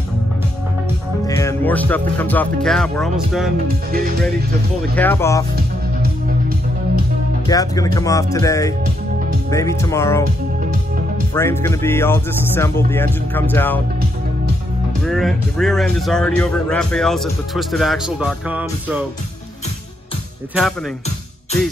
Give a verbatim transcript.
and more stuff that comes off the cab. We're almost done getting ready to pull the cab off. Cab's gonna come off today, maybe tomorrow. Frame's gonna be all disassembled, the engine comes out. Rear end, the rear end is already over at Raphael's at the twisted axle dot com, so it's happening.